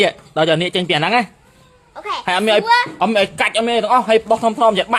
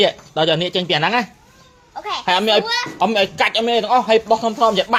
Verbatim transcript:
đó giờ nịa trên tiền nắng ấy hay ông mẹ ông mẹ cạch ông mẹ nó hay bóc thom thom giật